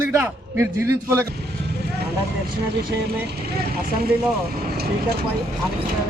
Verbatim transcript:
మీరు జీర్ణించుకోలేక తెలిసిన విషయమే అసెంబ్లీలో స్పీకర్ పై